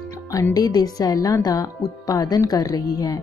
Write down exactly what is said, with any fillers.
अंडे दे सैल्लां दा उत्पादन कर रही है।